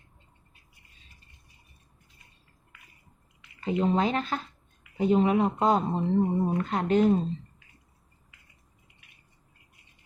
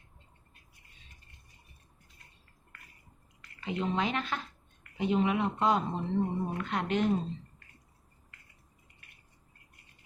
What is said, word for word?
พยุงไว้นะคะพยุงแล้วเราก็หมุนหมุนหมุนค่ะดึง